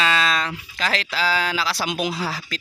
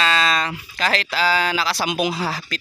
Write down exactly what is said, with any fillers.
uh, kahit uh, nakasampung hapit